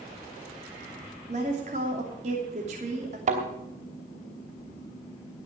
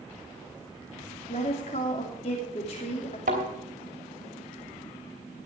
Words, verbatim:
Let us call it the tree of life.